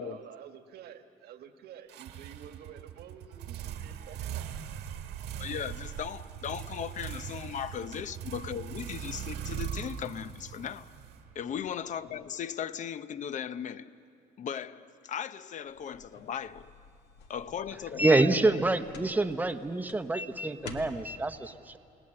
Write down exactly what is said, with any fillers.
That was a cut. That was a cut. You say you want to go at the bubbles? But yeah, just don't don't come up here and assume our position, because we can just stick to the Ten Commandments for now. If we want to talk about the six thirteen, we can do that in a minute. But I just said according to the Bible. According to the Yeah, you shouldn't break. You shouldn't break. You shouldn't break the Ten Commandments. That's just for sure.